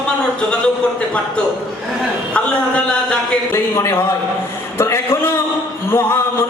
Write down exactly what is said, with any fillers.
মানুষ যোগাযোগ করতে পারত। আল্লাহ তাআলা যাকে মনে হয় তো এখনো মহা